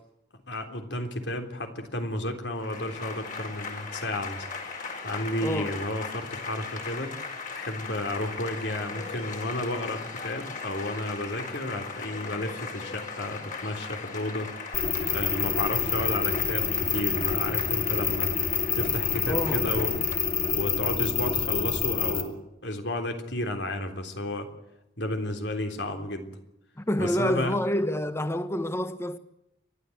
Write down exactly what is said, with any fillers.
قدام كتاب، حتى كتاب مذاكرة ما بقدرش اقعد اكتر من ساعة مثلا. عندي اه اللي هو فرط الحركة كده، بحب اروح واجي، ممكن وانا بقرا الكتاب او وانا بذاكر هتلاقيني بلف في الشقة، بتمشى في الأوضة. آه، ما بعرفش اقعد على كتاب كتير. ما عارف انت لما تفتح كتاب اه كده و... وتقعد اسبوع تخلصه، او اسبوع ده كتير انا عارف، بس هو ده بالنسبة لي صعب جدا. بس انا لا اسبوع بقى ايه ده ده احنا ممكن نخلص قصة.